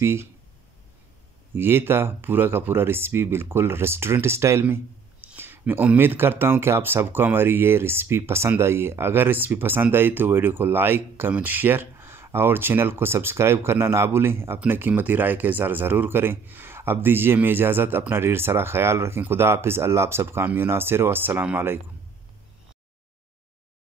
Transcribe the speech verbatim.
Recipe ये था, पूरा का पूरा रेसिपी बिल्कुल रेस्टोरेंट स्टाइल में। मैं उम्मीद करता हूँ कि आप सबको हमारी ये रेसिपी पसंद आई है। अगर रेसिपी पसंद आई तो वीडियो को लाइक, कमेंट, शेयर और चैनल को सब्सक्राइब करना ना भूलें। अपने कीमती राय का इज़हार ज़रूर करें। अब दीजिए मैं इजाज़त, अपना ढेर सारा ख्याल रखें। खुदा हाफिज़। अल्लाह आप सबका अमीन नासिर। अस्सलाम वालेकुम।